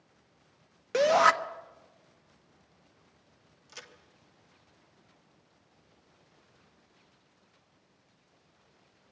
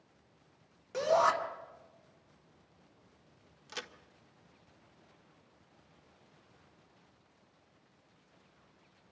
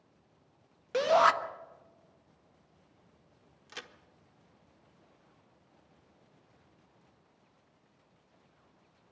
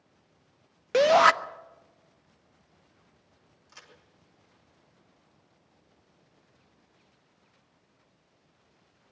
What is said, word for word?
(no speech)